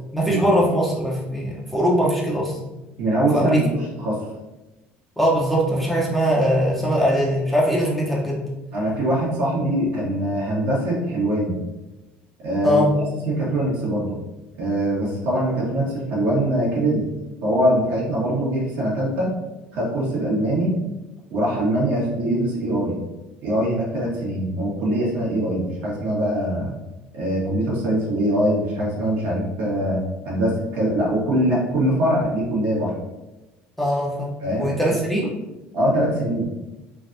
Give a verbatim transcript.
ما فيش بره في مصر، ما في, في اوروبا ما فيش كده اصلا. من اول في سنه امريكا. مش تخصص. اه بالظبط، مفيش حاجه اسمها آه، سنه اعدادي، مش عارف ايه لازمتها بجد. انا في واحد صاحبي كان هندسه حلوان، آه، اه متخصص ميكاترونكس برضه، آه، بس طبعا ميكاترونكس في حلوان كريدت، فهو دفعتنا برضه جه في سنه ثالثه، خد كورس الالماني وراح المانيا عشان يدرس اي اي. اي اي هناك ثلاث سنين، هو كليه اسمها اي اي، مش حاجه اسمها بقى كمبيوتر ساينس واي اي، مش حاجه اسمها مش عارف آه، هندسه كذا، لا، وكل لا كل فرع ليه كليه لوحده. اه فاهم، فاهم؟ وثلاث سنين. اه ثلاث سنين.